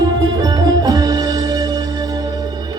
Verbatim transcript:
(no speech)